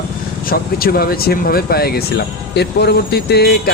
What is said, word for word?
সব কিছুভাবে সেমভাবে পেয়ে গেছিলাম। এর পরবর্তীতে